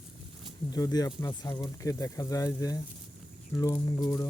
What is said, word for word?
যদি আপনার ছাগলকে দেখা যায় যে লোম গুঁড়ো